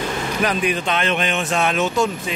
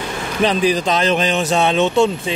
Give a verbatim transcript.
Nandito tayo ngayon sa Luton.